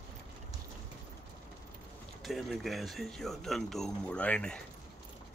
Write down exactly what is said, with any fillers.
ਤਿੰਨ ਗਏ ਸੀ ਜਦੋਂ ਦੋ ਮੁੜ ਆਏ ਨੇ।